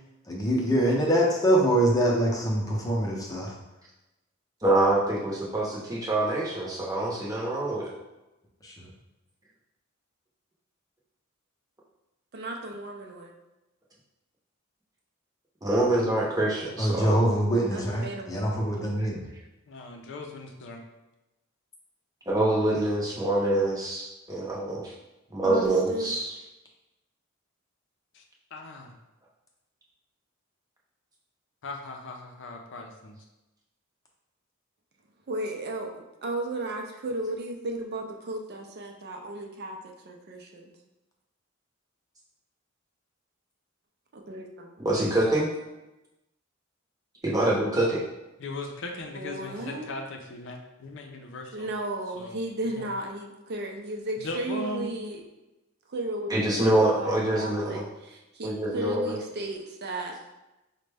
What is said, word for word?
Like you, you're into that stuff, or is that like some performative stuff? Uh, I think we're supposed to teach all nations, so I don't see nothing wrong with it. Sure. Mormons aren't Christians, Or so Jehovah Witness, That's right? Yeah, I debatable. don't fuck with them either. No, Jehovah's Witnesses are. Jehovah's Witness, Mormons, you know, Muslims. Muslims. Ah, ha ha ha ha ha. Protestants. Wait, uh, I was gonna ask Puda, what do you think about the Pope that said that only Catholics are Christians? Okay, it's not. Was he cooking? He might have been cooking. He was cooking because when he said What? Catholics, he meant he meant universal. No, So he did not. He clear. He was the well, extremely He clearly just knew. I qualified just about knew. it. We He just knew. clearly states that